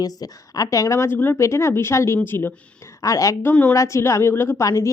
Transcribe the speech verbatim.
এসছে। আর ট্যাংরা মাছগুলোর পেটে না বিশাল ডিম ছিল আর একদম নোংরা ছিল। আমি ওগুলোকে পানি দিয়ে